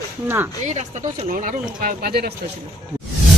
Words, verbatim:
না, এই রাস্তাটাও ছিল না, আরো বাজে রাস্তা ছিল।